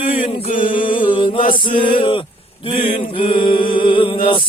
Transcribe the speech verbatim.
Düğün kınası, düğün kınası.